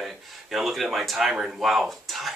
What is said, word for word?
And I'm looking at my timer and wow, time